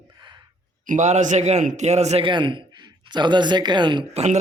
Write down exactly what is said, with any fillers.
बारह सेकंद, तेरह सेकंद, चौदह सेकंद, पंद्रह